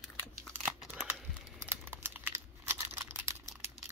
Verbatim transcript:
(no speech)